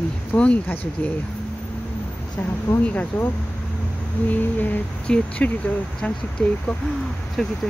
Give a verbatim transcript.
부엉이 가죽이에요. 자, 부엉이 가죽. 이 뒤에 트리도 장식되어 있고, 저기도